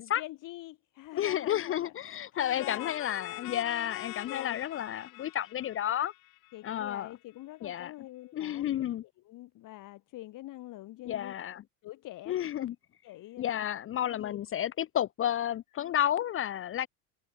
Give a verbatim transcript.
sắc. Em cảm thấy là yeah, em cảm thấy là rất là quý trọng cái điều đó. Chị cũng ờ, vậy, chị cũng rất là dạ. cảm ơn đã kể chuyện và truyền cái năng lượng cho dạ. tuổi trẻ chị. Dạ, mong là mình sẽ tiếp tục uh, phấn đấu và lan